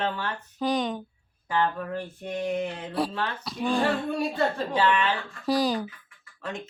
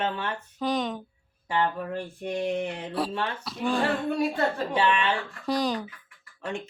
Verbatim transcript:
মাছ, হুম, তারপর হয়েছে রুই মাছ, ডাল, হুম, অনেক